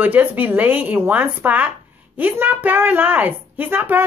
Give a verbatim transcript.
He'll just be laying in one spot. He's not paralyzed. He's not paralyzed.